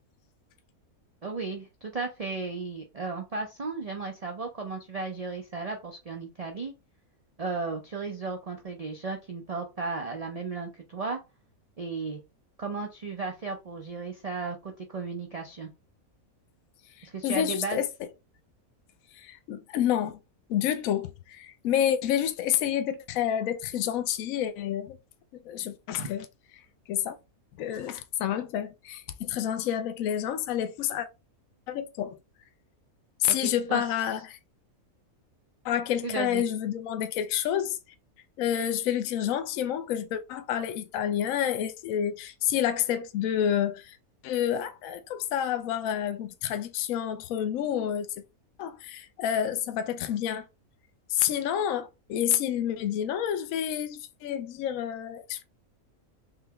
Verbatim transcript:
Oui, tout à fait. Et, euh, en passant, j'aimerais savoir comment tu vas gérer ça là, parce qu'en Italie, euh, tu risques de rencontrer des gens qui ne parlent pas la même langue que toi. Et comment tu vas faire pour gérer ça côté communication? Est-ce que Je tu as vais des juste bases? essayer. Non, du tout. Mais je vais juste essayer d'être euh, d'être gentille et euh, je pense que, que ça, que ça va le faire. Être gentil avec les gens, ça les pousse à avec toi. Si Ok, je tu pars penses... à, à Oui, quelqu'un et vas-y. je veux demander quelque chose, euh, je vais lui dire gentiment que je peux pas parler italien et, et s'il accepte de, de, ah, comme ça avoir euh, une traduction entre nous, euh, et cetera, euh, ça va être bien. Sinon, et s'il me dit non, je vais, je vais dire, euh,